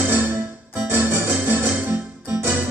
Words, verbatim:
(no speech)